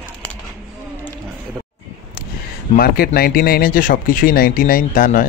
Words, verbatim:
market ninety নাইনের যে সব কিছুই নাইনটি নাইন তা নয়,